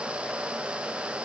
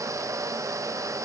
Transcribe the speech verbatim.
(no speech)